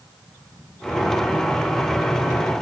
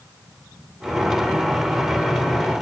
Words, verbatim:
(no speech)